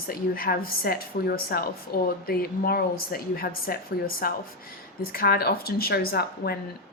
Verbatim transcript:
that you have set for yourself, or the morals that you have set for yourself. This card often shows up when